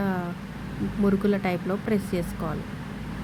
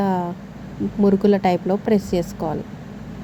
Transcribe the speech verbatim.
మురుకుల టైప్లో ప్రెస్ చేసుకోవాలి.